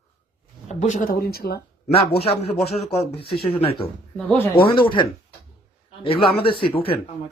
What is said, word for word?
বসে কথা বলি ইনশাআল্লাহ। না বসে আপনি বসার সিচুয়েশন নাই তো, ওখানে উঠেন, এগুলো আমাদের সিট, উঠেন।